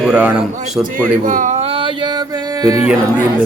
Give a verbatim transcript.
புராணம் சொற்பொழிவு பெரிய நந்தியம்